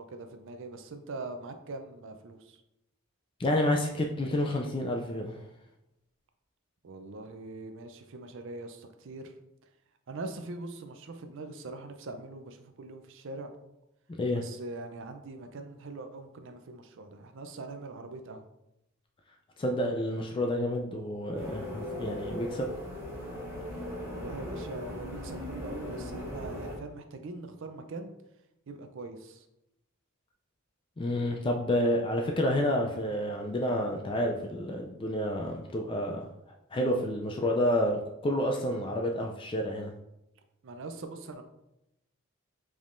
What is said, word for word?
كده في دماغي، بس انت معاك كام فلوس؟ يعني مع سكة ميتين وخمسين ألف كده. والله ماشي، في مشاريع يا اسطى كتير. انا لسه في بص مشروع في دماغي الصراحه نفسي اعمله وبشوفه كل يوم في الشارع. ايه؟ بس يعني عندي مكان حلو قوي ممكن نعمل فيه المشروع ده. احنا لسه هنعمل عربيه قهوه. تصدق المشروع ده جامد و يعني بيكسب. اه يا باشا بيكسب حلو قوي، بس احنا يعني فاهم محتاجين نختار مكان يبقى كويس. مم. طب على فكرة هنا في عندنا، انت عارف الدنيا بتبقى حلوة في المشروع ده، كله أصلا عربيات قهوة في الشارع هنا. ما انا لسه بص انا